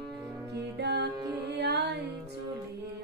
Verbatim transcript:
কে ডাকে আয় চলে